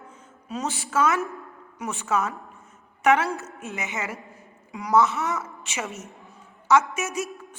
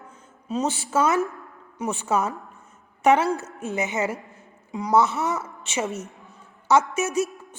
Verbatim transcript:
मुस्कान मुस्कान, तरंग लहर, महाछवि, अत्यधिक